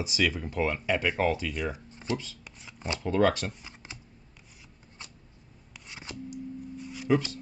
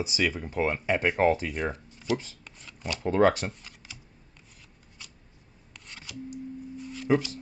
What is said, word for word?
Let's see if we can pull an epic ulti here. Whoops. Let's pull the Rexen. Oops.